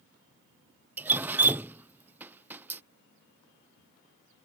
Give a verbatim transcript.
(no speech)